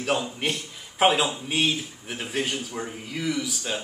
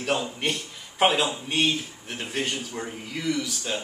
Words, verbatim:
You don't need, probably don't need the divisions where you use the